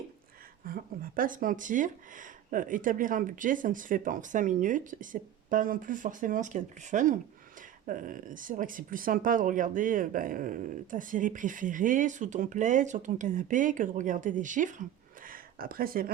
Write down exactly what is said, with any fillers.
Hein, on va pas se mentir, euh, établir un budget, ça ne se fait pas en cinq minutes, c'est pas non plus forcément ce qu'il y a de plus fun. Euh, c'est vrai que c'est plus sympa de regarder euh, bah, euh, ta série préférée sous ton plaid, sur ton canapé, que de regarder des chiffres. Après, c'est vrai